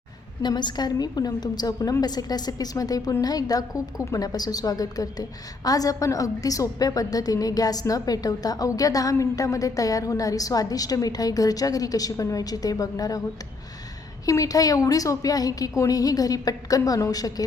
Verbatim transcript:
नमस्कार, मी पूनम तुमचं पूनम बेसिक रेसिपीजमध्ये पुन्हा एकदा खूप खूप मनापासून स्वागत करते। आज आपण अगदी सोप्या पद्धतीने गॅस न पेटवता अवघ्या दहा मिनिटांमध्ये तयार होणारी स्वादिष्ट मिठाई घरच्या घरी कशी बनवायची ते बघणार आहोत। ही मिठाई एवढी सोपी आहे की कोणीही घरी पटकन बनवू शकेल